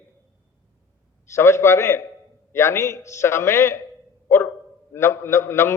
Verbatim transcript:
समझ पा रहे हैं? यानी समय और नंबर